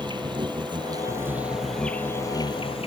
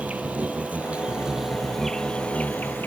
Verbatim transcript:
(no speech)